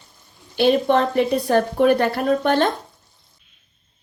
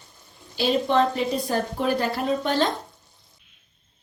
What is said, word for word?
এরপর প্লেটে সার্ভ করে দেখানোর পালা।